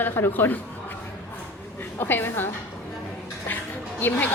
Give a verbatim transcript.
แล้วค่ะทุกคนโอเคไหมคะยิ้มให้